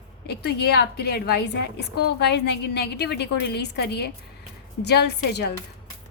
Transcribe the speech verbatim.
एक तो ये आपके लिए एडवाइस है, इसको गाइस नेगेटिविटी को रिलीज़ करिए जल्द से जल्द।